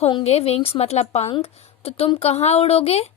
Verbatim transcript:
होंगे, विंग्स मतलब पंख, तो तुम कहाँ उड़ोगे?